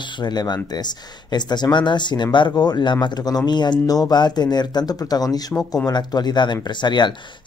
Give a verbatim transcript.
relevantes. Esta semana, sin embargo, la macroeconomía no va a tener tanto protagonismo como la actualidad empresarial.